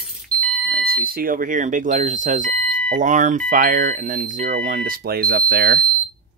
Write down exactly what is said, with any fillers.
Alright, so you see over here in big letters it says alarm, fire, and then zero one displays up there.